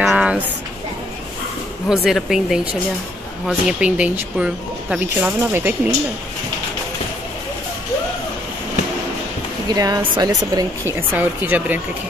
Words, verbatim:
As roseira pendente ali, ó. Rosinha pendente por... tá vinte e nove reais e noventa centavos. Olha que linda. Que graça. Olha essa branquinha, essa orquídea branca aqui.